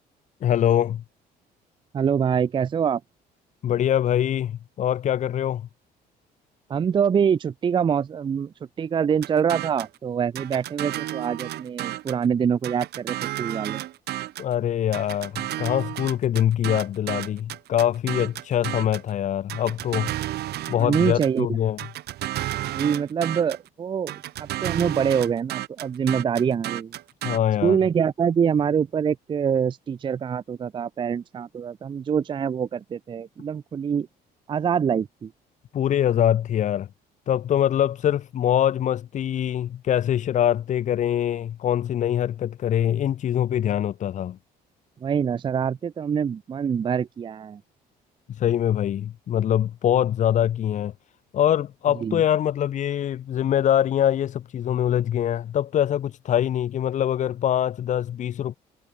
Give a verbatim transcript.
Hello. Hello भाई, कैसे हो आप? बढ़िया भाई। और क्या कर रहे हो? हम तो अभी छुट्टी का मौसम छुट्टी का दिन चल रहा था, तो वैसे ही बैठे हुए थे, तो आज अपने पुराने दिनों को याद कर रहे थे, स्कूल वाले। अरे यार, कहाँ स्कूल के दिन की याद दिला दी। काफ़ी अच्छा समय था यार, अब तो बहुत होनी ही व्यस्त चाहिए हो गए हैं। यार। जी मतलब, वो अब तो हम लोग बड़े हो गए ना, तो अब जिम्मेदारियां आ गई हैं। हाँ स्कूल यार। में क्या था कि हमारे ऊपर एक टीचर का हाथ होता था, पेरेंट्स का हाथ होता था, हम जो चाहे वो करते थे, एकदम खुली आजाद लाइफ थी। पूरे आज़ाद थी यार। तब तो मतलब सिर्फ मौज मस्ती, कैसे शरारतें करें, कौन सी नई हरकत करें, इन चीज़ों पे ध्यान होता था। वही ना, शरारतें तो हमने मन भर किया है। सही में भाई, मतलब बहुत ज़्यादा की हैं। और अब तो जी। यार मतलब ये जिम्मेदारियां ये सब चीज़ों में उलझ गए हैं। तब तो ऐसा कुछ था ही नहीं कि मतलब अगर पाँच दस बीस